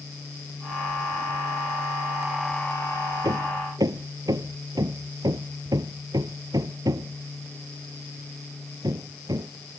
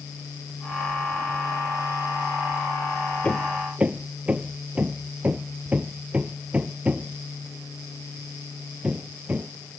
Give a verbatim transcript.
(no speech)